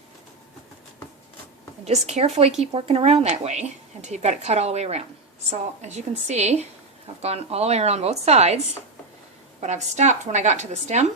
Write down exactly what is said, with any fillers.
And just carefully keep working around that way until you've got it cut all the way around. So as you can see, I've gone all the way around both sides, but I've stopped when I got to the stem.